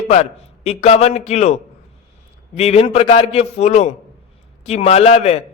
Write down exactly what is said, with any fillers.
पर इक्यावन किलो विभिन्न प्रकार के फूलों की माला व